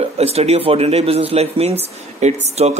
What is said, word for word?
A study of ordinary business life means it's talk